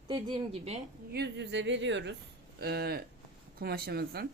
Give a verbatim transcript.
Dediğim gibi yüz yüze veriyoruz e, kumaşımızın.